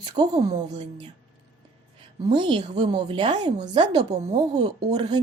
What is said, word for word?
людського мовлення. Ми їх вимовляємо за допомогою органів